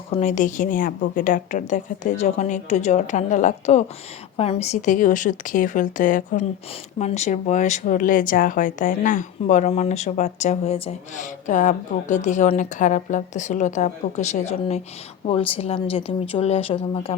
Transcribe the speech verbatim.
কখনোই দেখিনি আব্বুকে ডাক্তার দেখাতে। যখন একটু জ্বর ঠান্ডা লাগতো ফার্মেসি থেকে ওষুধ খেয়ে ফেলতো। এখন মানুষের বয়স হলে যা হয় তাই না, বড় মানুষও বাচ্চা হয়ে যায়। তো আব্বুকে দেখে অনেক খারাপ লাগতেছিল। তো আব্বুকে সেই জন্যই বলছিলাম যে তুমি চলে আসো, তোমাকে